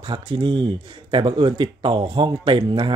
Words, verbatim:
พักที่นี่แต่บังเอิญติดต่อห้องเต็มนะฮะ